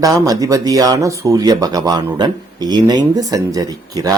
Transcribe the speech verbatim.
இரண்டாம் அதிபதியான சூரிய பகவானுடன் இணைந்து சஞ்சரிக்கிறார்.